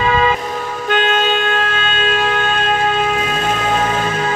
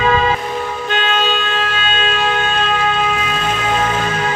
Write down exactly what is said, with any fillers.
(no speech)